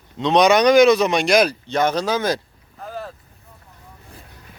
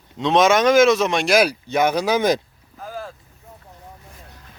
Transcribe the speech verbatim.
Numaranı ver o zaman, gel. Yakından ver. Evet.